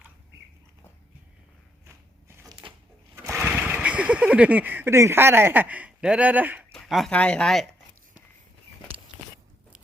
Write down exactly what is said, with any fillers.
ดึงดึงท่าไหนเดี๋ยวเดี๋ยวเอาถ่ายถ่าย